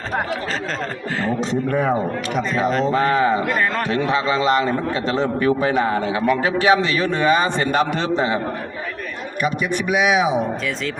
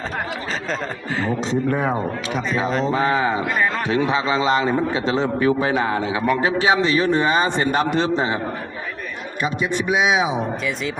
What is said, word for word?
หกสิบแล้วครับมาถึงภาคล่างๆเนี่ยมันก็จะเริ่มปิวไปหนานะครับมองแก้มๆที่อยู่เหนือเส้นดำทึบนะครับกับเจ็ดสิบแล้วเจ็ดสิบ